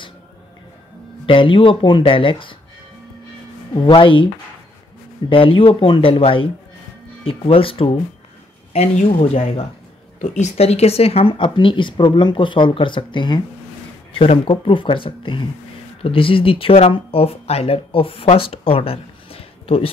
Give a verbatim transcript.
del u upon del x, y del u upon del y equals to N you हो जाएगा। तो इस तरीके से हम अपनी इस प्रॉब्लम को सॉल्व कर सकते हैं, थ्योरम को प्रूफ कर सकते हैं। तो this is the theorem of Euler of first order. तो इस